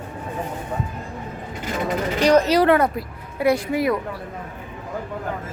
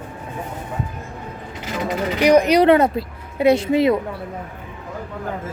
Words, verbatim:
ಇವು ಇವು ನೋಡಪ್ಪಿ ರೇಷ್ಮೆ ಇವು